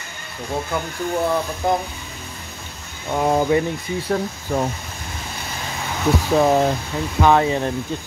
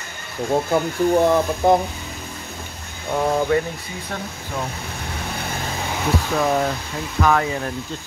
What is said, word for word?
So welcome to uh, Patong uh, raining season. So just uh, hang tight and then just